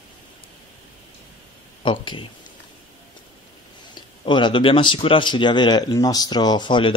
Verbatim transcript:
Ok. Ora dobbiamo assicurarci di avere il nostro foglio